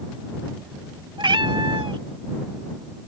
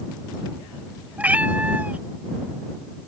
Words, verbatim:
(no speech)